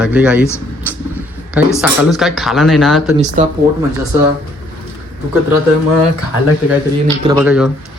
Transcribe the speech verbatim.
लागली गाईच. काही सकाळच काय खाला नाही ना तर नुसता पोट म्हणजे असं दुखत राहतं, मग खायला लागतं काहीतरी. इकडे बघा घेऊन